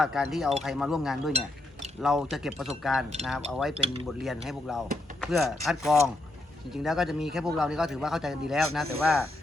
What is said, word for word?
การที่เอาใครมาร่วมงานด้วยเนี่ยเราจะเก็บประสบการณ์นะครับเอาไว้เป็นบทเรียนให้พวกเราเพื่อคัดกรองจริงๆแล้วก็จะมีแค่พวกเรานี่ก็ถือว่าเข้าใจกันดีแล้วนะแต่ว่า